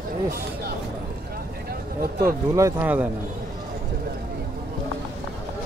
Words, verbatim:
এত ধুলায় থাকা যায় না।